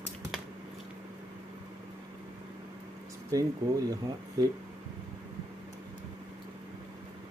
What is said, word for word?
spring को यहाँ एक